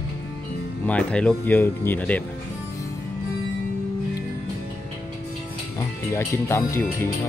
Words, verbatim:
mai thay lốp dơ nhìn là đẹp. Đó, thì giá chín mươi tám triệu thì nó